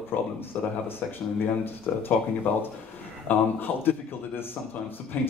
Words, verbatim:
problems that I have a section in the end uh, talking about um, how difficult it is sometimes to paint